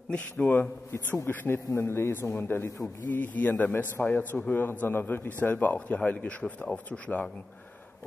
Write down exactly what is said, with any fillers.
nicht nur die zugeschnittenen Lesungen der Liturgie hier in der Messfeier zu hören, sondern wirklich selber auch die Heilige Schrift aufzuschlagen